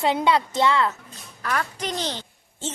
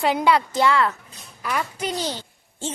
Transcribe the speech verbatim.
Friend ಆಗ್ತೀಯಾ? ಆಗ್ತೀನಿ.